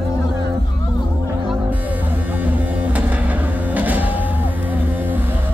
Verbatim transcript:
(no speech)